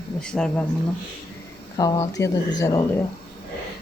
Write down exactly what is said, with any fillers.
Arkadaşlar ben bunu kahvaltıya da güzel oluyor.